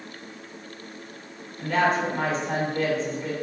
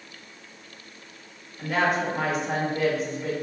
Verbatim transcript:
And that's what my son Vibbs has been